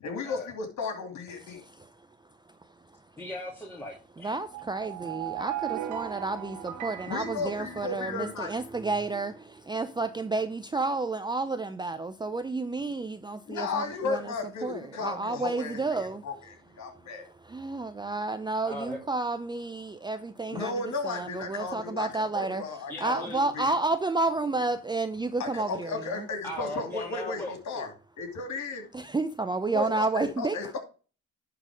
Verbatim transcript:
And we gonna see what Star gonna be at me. See y'all to the light. That's crazy. I could have sworn that I'd be supporting. We I was there for the Mister Instigator and fucking Baby Troll and all of them battles. So what do you mean you gonna see nah, us want to support? I always do. Oh God, no! Uh, you call me everything no, under the no, sun, but we'll talk about that later. Yeah, I, well, I'll open my room up and you can come okay, over okay, there. Okay, okay, okay. So, so, wait, wait, wait, so Star. Until then, he's talking about we on our way.